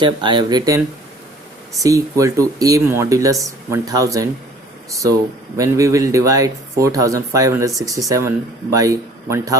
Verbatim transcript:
step I have written C equal to A modulus one thousand. So when we will divide four thousand five hundred sixty-seven by one thousand,